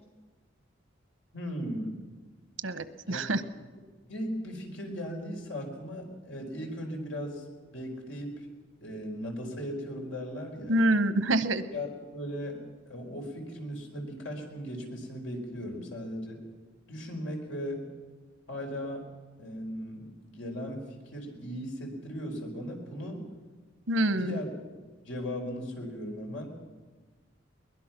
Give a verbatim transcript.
Hmm. Evet. Yani ilk bir fikir geldiyse aklıma, evet, ilk önce biraz bekleyip e, nadasa yatıyorum derler ya. Hmm, evet. Biraz böyle e, o fikrin üstüne birkaç gün geçmesini bekliyorum. Sadece düşünmek ve hala em, gelen fikir iyi hissettiriyorsa bana, bunu diğer Hmm. cevabını söylüyorum hemen.